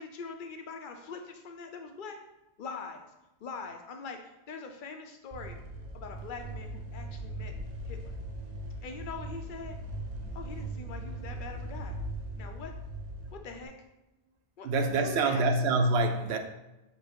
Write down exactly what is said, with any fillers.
that you don't think anybody got afflicted from that that was black? Lies. Lies. I'm like, there's a famous story about a black man who actually met Hitler. And you know what he said? Oh, he didn't seem like he was that bad of a guy. Now what what the heck? What, That's that sounds that sounds like that